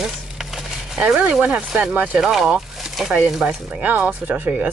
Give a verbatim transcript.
And I really wouldn't have spent much at all if I didn't buy something else, which I'll show you guys